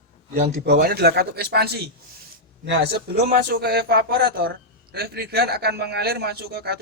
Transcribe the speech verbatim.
Yang dibawanya adalah katup ekspansi. Nah, sebelum masuk ke evaporator, refrigeran akan mengalir masuk ke katup